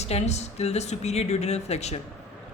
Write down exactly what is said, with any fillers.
extends till the superior duodenal flexure.